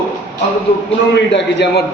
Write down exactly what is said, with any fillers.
অন্তত পনেরো মিনিট আগে যে আমার